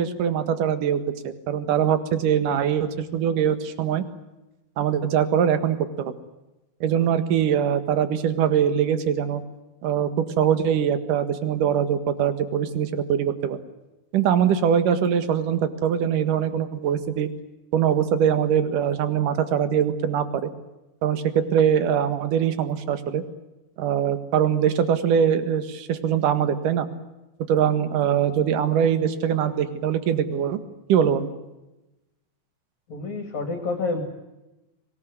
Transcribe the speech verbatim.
বিশেষ করে মাথাচাড়া দিয়ে উঠেছে, কারণ তারা ভাবছে যে না, এই হচ্ছে সুযোগ, এই হচ্ছে সময়, আমাদের যা করার এখনই করতে হবে। এজন্য আর কি আহ, তারা বিশেষভাবে লেগেছে যেন আহ, খুব সহজেই একটা দেশের মধ্যে অরাজকতার যে পরিস্থিতি সেটা তৈরি করতে পারে। কিন্তু আমাদের সবাইকে আসলে সচেতন থাকতে হবে যেন এই ধরনের কোনো পরিস্থিতি কোনো অবস্থাতেই আমাদের আহ, সামনে মাথা চাড়া দিয়ে উঠতে না পারে, কারণ সেক্ষেত্রে আহ, আমাদেরই সমস্যা আসলে। আহ, কারণ দেশটা তো আসলে আহ, শেষ পর্যন্ত আমাদের, তাই না? সুতরাং আহ, যদি আমরা এই দেশটাকে না দেখি তাহলে কে দেখবে বলো? কি বলো বলো? তুমি সঠিক কথাই